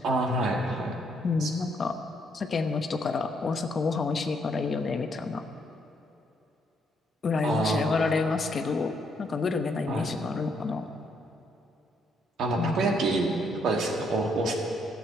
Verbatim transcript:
ああ、はいはい。うん、なんか、他県の人から大阪ご飯美味しいからいいよね、みたいな、羨ましがられあますけど、なんかグルメなイあ、メージがあるはい。のかな。あ、まあ、たこ焼きとかですよね。お、お